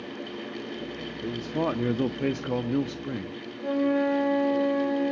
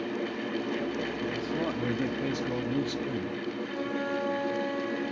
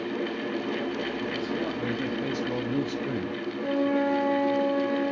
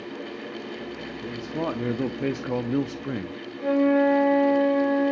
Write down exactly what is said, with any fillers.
That's right, we're at a place called Mill Spring.